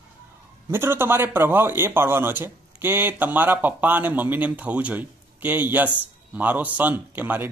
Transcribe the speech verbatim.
મિત્રો, તમારે પ્રભાવ એ પાડવાનો છે કે તમારા પપ્પા અને મમ્મીને એમ થવું જોઈએ કે યસ, મારો સન કે મારી